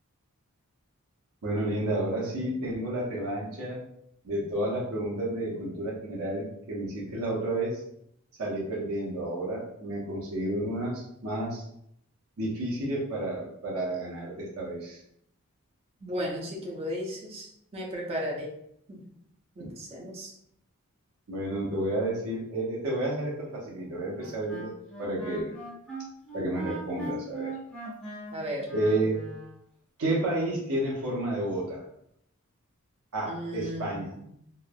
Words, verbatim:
Bueno, Linda, ahora sí tengo la revancha de todas las preguntas de cultura general que me hiciste la otra vez. Salí perdiendo. Ahora me conseguí unas más difíciles para, para ganarte esta vez. Bueno, si tú lo dices, me prepararé. Empecemos. Bueno, te voy a decir, eh, eh, te voy a dejar esto facilito. Voy a empezar yo para que, para que me respondas. A ver. A ver. Eh, ¿qué país tiene forma de bota? A, mm, España.